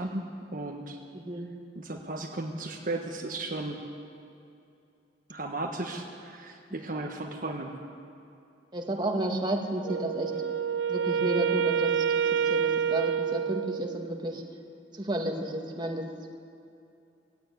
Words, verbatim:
und Mhm. wenn's ein paar Sekunden zu spät ist, ist schon dramatisch. Hier kann man ja von träumen. Ja, ich glaube auch in der Schweiz funktioniert das echt wirklich mega gut, also das Zugsystem, dass es da wirklich sehr pünktlich ist und wirklich zuverlässig ist. Ich meine, das